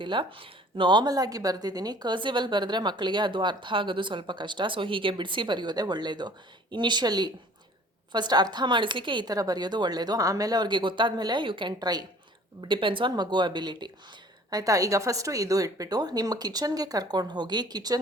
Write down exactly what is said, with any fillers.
ಆಗ್ತಿಲ್ಲ. ನಾರ್ಮಲಾಗಿ ಬರೆದಿದ್ದೀನಿ. ಕರ್ಸಿವಲ್ಲಿ ಬರೆದ್ರೆ ಮಕ್ಕಳಿಗೆ ಅದು ಅರ್ಥ ಆಗೋದು ಸ್ವಲ್ಪ ಕಷ್ಟ. ಸೊ ಹೀಗೆ ಬಿಡಿಸಿ ಬರೆಯೋದೇ ಒಳ್ಳೆಯದು. ಇನಿಷಿಯಲಿ ಫಸ್ಟ್ ಅರ್ಥ ಮಾಡಿಸಲಿಕ್ಕೆ ಈ ಥರ ಬರೆಯೋದು ಒಳ್ಳೆಯದು. ಆಮೇಲೆ ಅವ್ರಿಗೆ ಗೊತ್ತಾದ ಮೇಲೆ you can try, depends on ಮಗು ಅಬಿಲಿಟಿ. ಆಯಿತಾ? ಈಗ ಫಸ್ಟು ಇದು ಇಟ್ಬಿಟ್ಟು ನಿಮ್ಮ ಕಿಚನ್ಗೆ ಕರ್ಕೊಂಡು ಹೋಗಿ ಕಿಚನ್